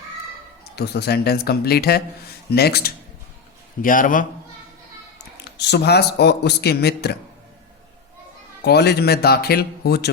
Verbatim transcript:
दोस्तों sentence complete है। Next ग्यारहवां, सुभाष और उसके मित्र कॉलेज में दाखिल हो चुके